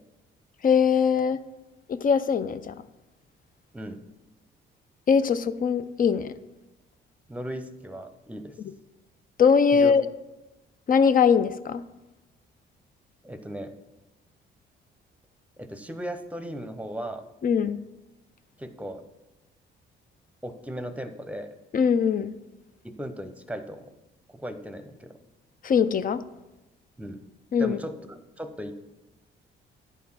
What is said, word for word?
へえ、行きやすいね、じゃあ。うん。えー、ちょっとそこいいね。ノルイスキはいいです。どういう、何がいいんですか？えっとね、えっと、渋谷ストリームの方は、うん。結構、大きめの店舗で、うんうん。リプントに近いと思う。ここは行ってないんだけど。雰囲気がうん。でもちょっと、ちょっとい